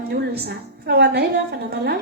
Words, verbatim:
amin'ny olona zany fa ho anay rehefa namalala